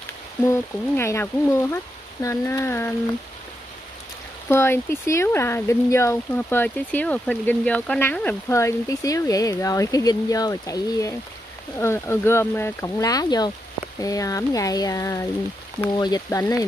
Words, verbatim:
Mưa cũng ngày nào cũng mưa hết nên uh, phơi tí xíu là ginh vô, phơi tí xíu rồi phơi ginh vô, có nắng rồi phơi tí xíu vậy rồi cái ginh vô rồi chạy uh, uh, gom cọng lá vô. Thì ổng uh, ngày uh, mùa dịch bệnh này